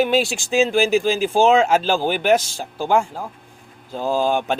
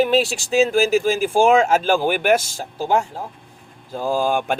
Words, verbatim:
May sixteen, twenty twenty-four, adlaw nga Huwebes, sakto ba, no? So,